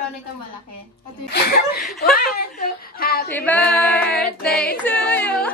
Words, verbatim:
Ito malaki. One, two, happy birthday to you!